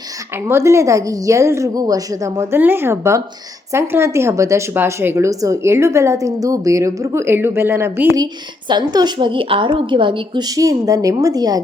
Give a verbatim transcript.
And ಮೊದಲನೇದಾಗಿ ಎಲ್ರಿಗೂ ವರ್ಷದ ಮೊದಲನೇ ಹಬ್ಬ ಸಂಕ್ರಾಂತಿ ಹಬ್ಬದ ಶುಭಾಶಯಗಳು. ಸೊ ಎಳ್ಳು ಬೆಲ್ಲ ತಿಂದು ಬೇರೊಬ್ಬರಿಗೂ ಎಳ್ಳು ಬೆಲ್ಲನ ಬೀರಿ ಸಂತೋಷವಾಗಿ ಆರೋಗ್ಯವಾಗಿ ಖುಷಿಯಿಂದ ನೆಮ್ಮದಿಯಾಗಿ